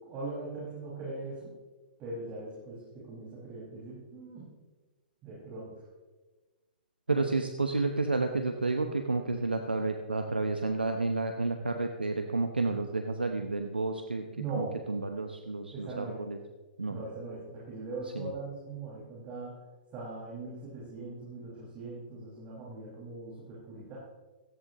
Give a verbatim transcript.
Obviamente antes no creía eso, pero ya después usted comienza a creer que sí, mm, de pronto. Pero sí es posible que sea la que yo te digo, que como que se la atrave- la atraviesa en la, en la, en la carretera y como que no los deja salir del bosque, que como que No, tumba los, los, esa los no es. árboles. No, No, esa no es. La que yo le estoy sí. hablando es como, hay cuenta, está en mil setecientos, mil ochocientos, es una familia como súper purita.